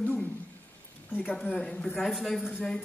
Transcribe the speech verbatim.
doen. Dus ik heb uh, in het bedrijfsleven gezeten.